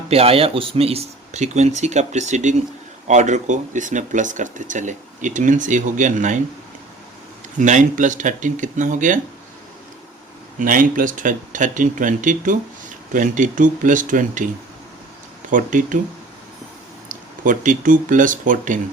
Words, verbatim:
पे आया उसमें इस फ्रीक्वेंसी का प्रीसीडिंग ऑर्डर को इसमें प्लस करते चले। इट मीन्स ये हो गया नाइन, नाइन प्लस थर्टीन कितना हो गया, nine plus thirteen twenty two, twenty two plus twenty forty two, forty two plus fourteen